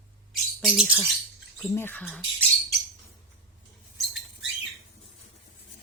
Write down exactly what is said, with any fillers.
ไปเลยค่ะคุณแม่ขา